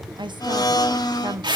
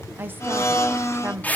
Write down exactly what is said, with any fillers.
I still remember.